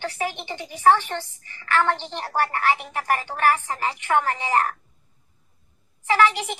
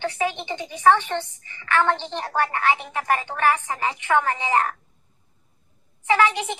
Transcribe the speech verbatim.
to thirty-two degrees Celsius ang magiging agwat ng ating temperatura sa Metro Manila. Sa Baguio City